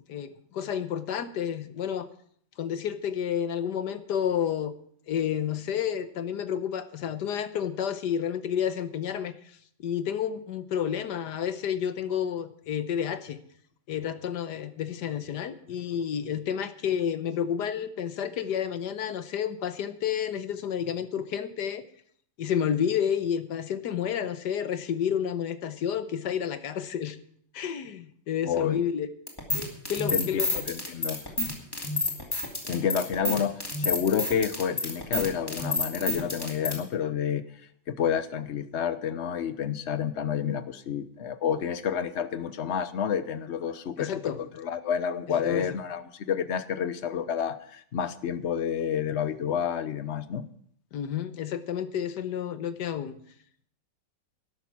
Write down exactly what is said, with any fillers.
eh, cosas importantes. Bueno, con decirte que en algún momento, eh, no sé, también me preocupa, o sea, tú me habías preguntado si realmente quería desempeñarme y tengo un, un problema. A veces yo tengo eh, T D A H, eh, trastorno de déficit atencional, y el tema es que me preocupa el pensar que el día de mañana, no sé, un paciente necesite su medicamento urgente y se me olvide y el paciente muera, no sé, recibir una amonestación, quizá ir a la cárcel. Es Uy, horrible. ¿Qué es lo, te qué es lo- entiendo, te entiendo. Te entiendo, al final, bueno, seguro que, joder, tiene que haber alguna manera, yo no tengo ni idea, ¿no? Pero de que puedas tranquilizarte, ¿no? Y pensar en plan, oye, mira, pues sí, eh, o tienes que organizarte mucho más, ¿no? De tenerlo todo súper, súper Exacto, controlado en algún exactamente cuaderno, eso. en algún sitio que tengas que revisarlo cada más tiempo de, de lo habitual y demás, ¿no? Ujú, exactamente eso es lo, lo que hago.